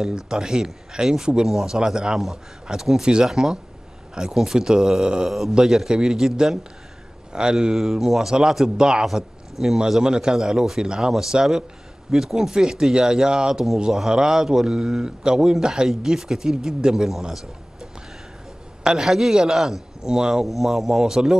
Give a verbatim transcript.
الترحيل هيمشوا بالمواصلات العامة، هتكون في زحمة، هيكون في ضجر كبير جدا. المواصلات اتضاعفت مما زمان كانت عليه في العام السابق، بتكون في احتجاجات ومظاهرات، والتقويم ده هيجيف كتير جدا بالمناسبة. الحقيقة الآن وما ما وصل له